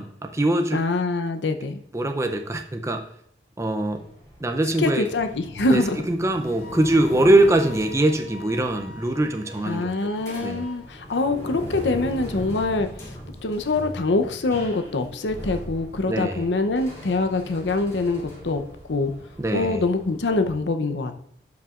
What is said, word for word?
아 비워주 아 네네. 뭐라고 해야 될까요? 그러니까 어 남자친구의 스케줄 짜기. 네 서 그러니까 뭐 그 주 월요일까지는 얘기해 주기 뭐 이런 룰을 좀 정하는 거죠. 네. 아. 아우 그렇게 되면은 정말 좀 서로 당혹스러운 것도 없을 테고 그러다 네. 보면은 대화가 격양되는 것도 없고 어 네. 너무 괜찮은 방법인 것 같